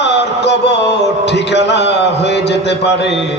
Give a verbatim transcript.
কবর ঠিকানা হয়ে যেতে পারে।